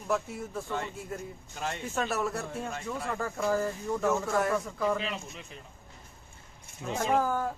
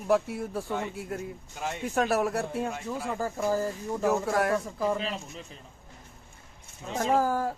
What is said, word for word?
ਬਾਕੀ ਦੱਸੋ ਹੁਣ ਕੀ ਕਰੀਏ? ਫੀਸਾਂ ਡਬਲ ਕਰਤੀਆਂ। ਜੋ ਸਾਡਾ ਕਿਰਾਇਆ ਜੀ ਉਹ ਡਬਲ ਕਰਤਾ ਸਰਕਾਰ ਨੇ। ਪਹਿਲਾਂ